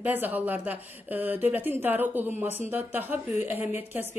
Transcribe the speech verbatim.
Bəzi hallarda e, dövlətin idarə olunmasında daha böyük əhəmiyyət kəsb